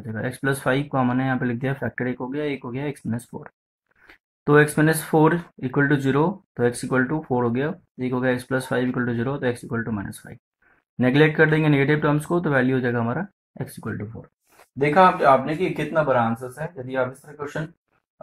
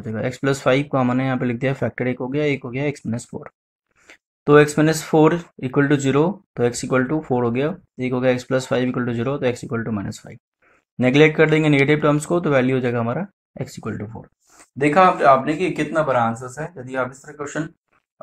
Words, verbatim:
देखा x plus five common है, यहाँ पे लिख दिया फैक्टर एक हो गया, एक हो गया एक्स माइनस फोर। तो x minus four equal to zero, तो एक्स इक्वल टू फोर हो गया, एक हो गया x plus five equal to zero, तो x equal to minus five. Neglect कर देंगे नेगेटिव टर्म्स को, तो वैल्यू हो जाएगा हमारा एक्स इक्वल टू फोर। देखा आप, आपने कि कितना बड़ा आंसर है। यदि आप इस तरह क्वेश्चन